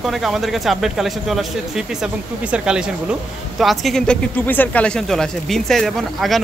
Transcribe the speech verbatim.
অনেক আমাদের কাছে আপডেট কালেকশন চলে আসছে থ্রি পিস এবং টু পিসের কালেকশনগুলো। তো আজকে কিন্তু একটি টু পিসের কালেকশন চলে আসে বিন সাইজ এবং আগানো